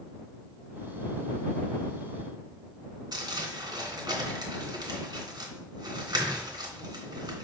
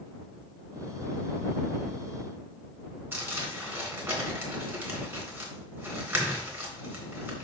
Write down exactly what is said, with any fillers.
(no speech)